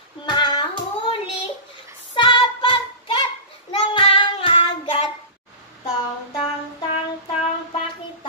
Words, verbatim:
mahuli sapagkat nangangagat. Tong tong tong tong pakita.